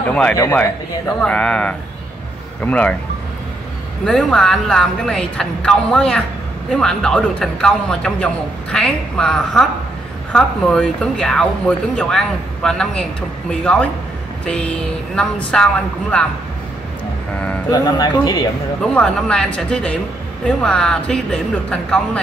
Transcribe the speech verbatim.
Đúng rồi, đúng rồi. Đúng rồi. À, đúng rồi. Nếu mà anh làm cái này thành công á nha, nếu mà anh đổi được thành công mà trong vòng một tháng mà hết hết mười tấn gạo, mười tấn dầu ăn và năm ngàn thùng mì gói thì năm sau anh cũng làm. À. Cứ, năm nay cứ, thí điểm thôi. Đúng rồi, năm nay anh sẽ thí điểm. Nếu mà thí điểm được thành công này